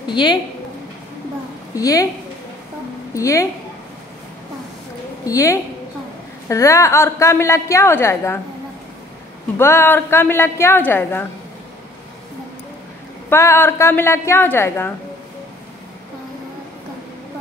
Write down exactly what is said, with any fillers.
ये ये ये ये र और क मिला क्या हो जाएगा? ब और क मिला क्या हो जाएगा? प और क मिला क्या हो जाएगा?